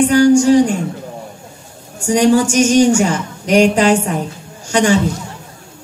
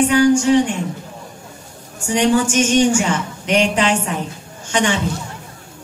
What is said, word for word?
さんじゅうねん常持神社例大祭花火